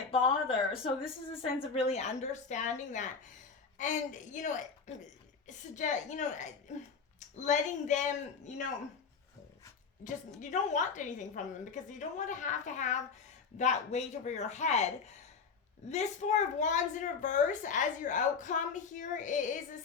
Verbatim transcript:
bother. So this is a sense of really understanding that. And, you know, suggest, you know, letting them, you know, just, you don't want anything from them because you don't want to have to have that weight over your head. This Four of Wands in reverse as your outcome here, it is a